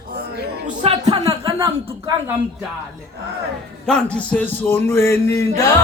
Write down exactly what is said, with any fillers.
usathana kana mntu kangamdale. Ndandisesonweni nda